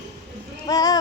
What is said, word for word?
Bye.